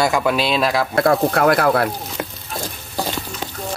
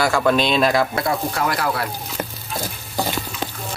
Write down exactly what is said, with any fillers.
นะครับวันนี้นะครับแล้วก็คลุกเคล้าให้เข้ากัน